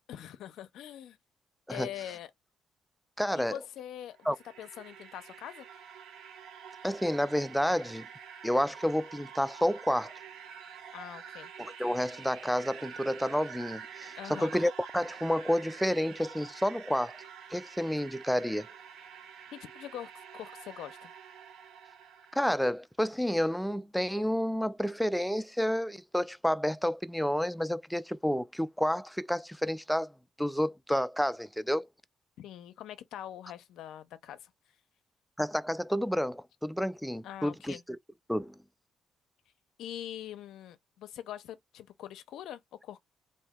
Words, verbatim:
Eh, e Cara, você você tá pensando em pintar a sua casa? assim, na verdade, eu acho que eu vou pintar só o quarto, Ah, ok. porque o resto da casa a pintura tá novinha. Só que eu Aham. queria colocar, tipo, uma cor diferente, assim, só no quarto. O que que você me indicaria? Que tipo de cor cor que você gosta? Cara, tipo assim, eu não tenho uma preferência e tô, tipo, aberta a opiniões, mas eu queria, tipo, que o quarto ficasse diferente da, dos outros da casa, entendeu? Sim, e como é que tá o resto da da casa? O resto da casa é tudo branco, tudo branquinho, Ah, tudo, tudo, ok. tudo, tudo. E, hum, você gosta, tipo, cor escura ou cor